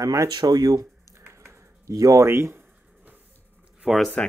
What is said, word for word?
I might show you Yori for a second.